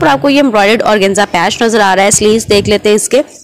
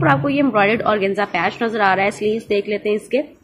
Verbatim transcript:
और आपको ये एम्ब्रॉयडर्ड ऑर्गेन्जा पैच नजर आ रहा है। स्लीव्स देख लेते हैं इसके।